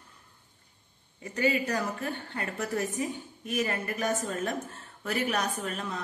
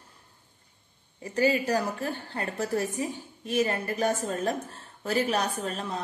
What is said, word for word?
ഇത്രയും ഇട്ട് നമുക്ക് അടുപ്പത്ത് വെച്ച് ഈ രണ്ട് ഗ്ലാസ് വെള്ളം ഒരു ഗ്ലാസ് വെള്ളം